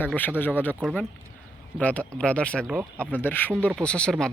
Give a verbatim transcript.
অ্যাগ্রোর সাথে যোগাযোগ করবেন। ব্রাদার্স অ্যাগ্রো আপনাদের সুন্দর প্রসেসের মাধ্যমে